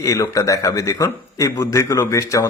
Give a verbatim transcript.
এই লোকটা দেখাবে। দেখুন এই বুদ্ধিগুলো বেশ চমৎকার।